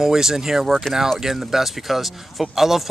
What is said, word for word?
Always in here working out, getting the best because I love playing.